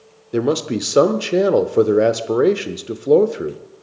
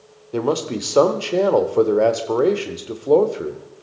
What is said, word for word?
There must be some channel for their aspirations to flow through.